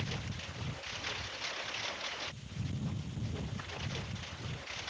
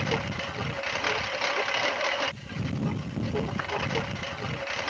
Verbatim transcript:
(no speech)